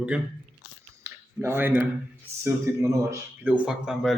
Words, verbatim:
Bugün yine aynı sırt idmanı var. Bir de ufaktan belki